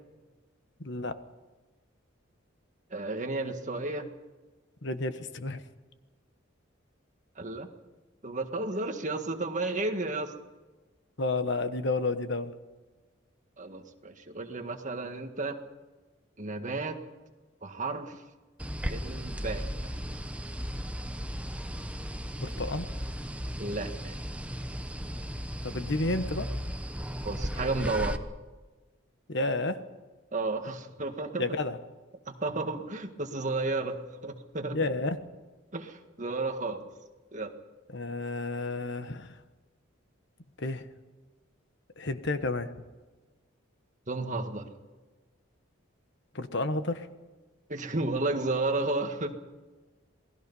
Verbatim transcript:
لا. آه، غينيا الاستوائية. غينيا الاستوائية. لا. طب ما تهزرش يا اسطى، طب ما هي غينيا يا اسطى. اه لا، دي دولة ودي دولة. خلاص ماشي، قول لي مثلا انت نبات بحرف الباء. برتقال. لا. طب اديني انت بقى. بص، حاجة مدورة. ياه. اه. يا جدع. بس صغيرة. ياه. صغيرة خالص، يلا. آه... ب. هنتايه كمان. لونها أخضر. برتقال اخضر. بقول لك صغيرة خالص.